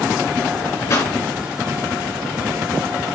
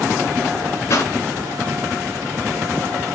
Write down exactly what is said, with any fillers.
(no speech)